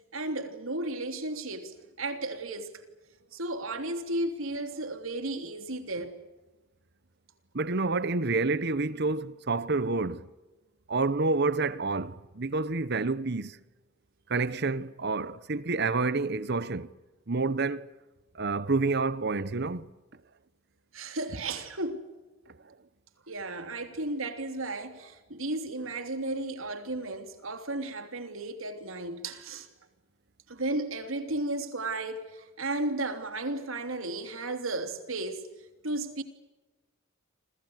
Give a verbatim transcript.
and no relationships at risk. So honesty feels very easy there. But you know what? In reality, we chose softer words or no words at all because we value peace, connection, or simply avoiding exhaustion more than uh, proving our points, you know? Yeah, I think that is why these imaginary arguments often happen late at night when everything is quiet and the mind finally has a space to speak.